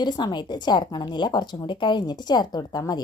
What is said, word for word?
ഒരു സമയത്ത് ചേർക്കണമെന്നില്ല, കുറച്ചും കൂടി കഴിഞ്ഞിട്ട് ചേർത്ത് കൊടുത്താൽ മതി.